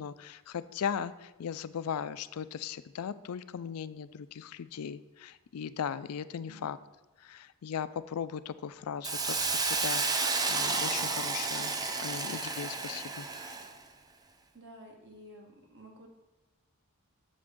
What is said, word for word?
Но хотя я забываю, что это всегда только мнение других людей. И да, и это не факт. Я попробую такую фразу. Это, кстати, да, м, очень хорошая э, идея, спасибо. Да, и могу